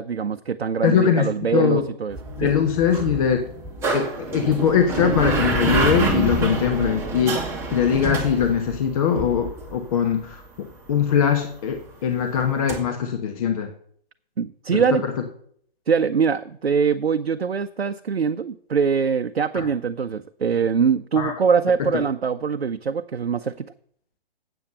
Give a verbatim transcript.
digamos, qué tan grande necesitan los velos y todo eso. De luces y de, de equipo extra para que me ayude y lo contemple. Y le diga si lo necesito o, o con un flash en la cámara es más que suficiente. Sí, Pero dale. Está perfecto. Sí, dale. Mira, te voy, yo te voy a estar escribiendo. Pre, queda pendiente entonces. Eh, ¿Tú ah, cobras perfecto. por adelantado por el baby shower, que eso es más cerquita?